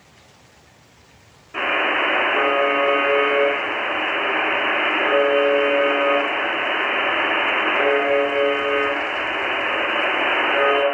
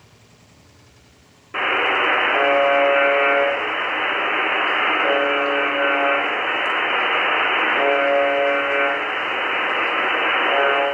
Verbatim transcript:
(no speech)